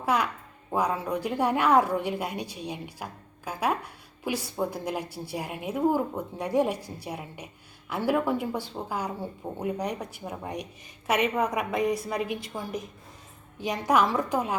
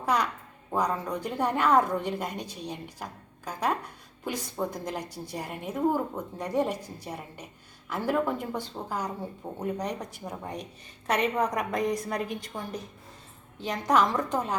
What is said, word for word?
ఒక వారం రోజులు కానీ ఆరు రోజులు కానీ చేయండి. చక్కగా పులిసిపోతుంది లచ్చించారు అనేది, ఊరిపోతుంది. అదే లచ్చించారంటే అందులో కొంచెం పసుపు, కారం, ఉప్పు, ఉల్లిపాయ, పచ్చిమిరపాయ, కరివేపాకు రబ్బ వేసి మరిగించుకోండి. ఎంత అమృతం.